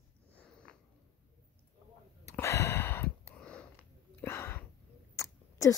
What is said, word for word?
Just